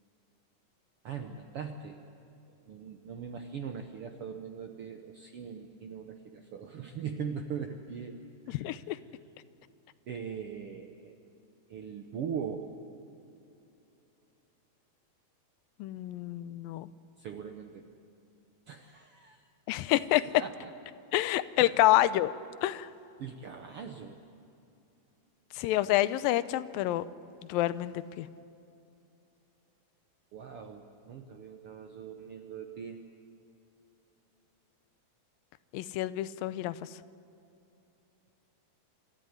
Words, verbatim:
Ah, me mataste. No, no me imagino una jirafa durmiendo de pie, o sí me imagino una jirafa durmiendo de pie. Eh, el búho, Mm, No. seguramente. El caballo. El caballo. Sí, o sea, ellos se echan, pero duermen de pie. Wow, nunca vi un caballo durmiendo de pie. ¿Y si has visto jirafas?